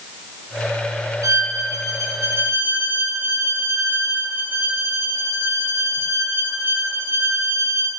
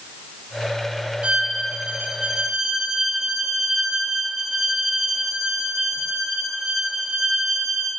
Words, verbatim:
(no speech)